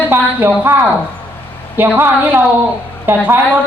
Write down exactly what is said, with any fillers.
การเกี่ยวข้าวเกี่ยวข้าวนี้เราจะใช้รถ